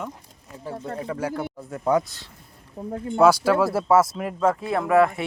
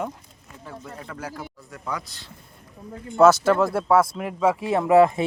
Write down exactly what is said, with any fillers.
একটা black cup বাজতে পাঁচ পাঁচটা বাজতে পাঁচ মিনিট বাকি। আমরা